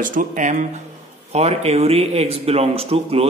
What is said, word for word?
to m for every x belongs to closed